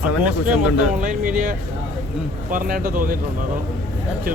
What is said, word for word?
online media പറഞ്ഞായിട്ട് തോന്നിയിട്ടുണ്ടോ അതോ